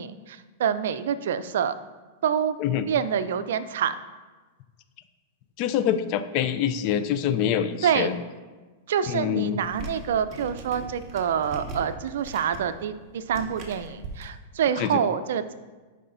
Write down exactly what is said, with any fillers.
的每一个角色都嗯哼。变得有点惨。就是会比较悲一些，就是没有以前对，就是你嗯。拿那个譬如说这个，呃，蜘蛛侠的第第三部电影，最对对对。后这个